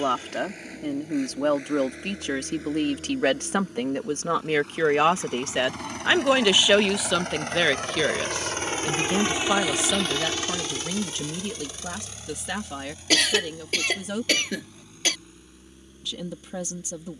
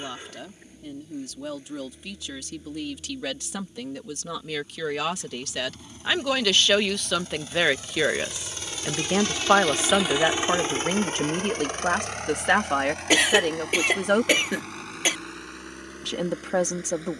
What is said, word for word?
Lofta, in whose well-drilled features he believed he read something that was not mere curiosity, said, "I'm going to show you something very curious," and began to file asunder that part of the ring which immediately clasped the sapphire, the setting of which was open, in the presence of the